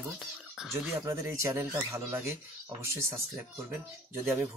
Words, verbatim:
যদি আপনাদের এই চ্যানেলটা ভালো লাগে অবশ্যই সাবস্ক্রাইব করবেন। যদি আমি